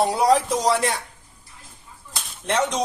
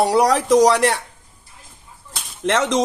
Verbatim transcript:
สองร้อยตัวเนี่ยแล้วดู